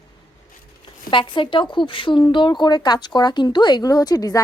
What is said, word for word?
back সাইডটাও খুব সুন্দর করে কাজ করা, কিন্তু এগুলো হচ্ছে ডিজাইন